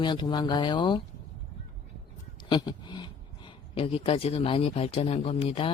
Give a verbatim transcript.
그냥 도망가요. 여기까지도 많이 발전한 겁니다.